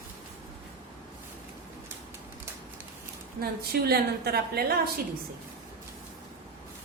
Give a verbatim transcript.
शिवल्यानंतर आपल्याला अशी दिसेल.